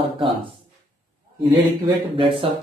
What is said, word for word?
organs. Inadequate blood supply